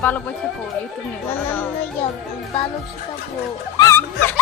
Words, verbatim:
Balok ba siya po? YouTube ni Balok. Balok siya po.